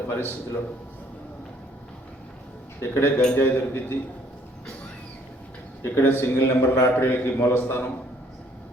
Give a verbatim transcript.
పరిస్థితిలో ఇక్కడే గంజాయి దొరికింది, ఇక్కడే సింగిల్ నెంబర్ లాటరీలకి మూలస్థానం.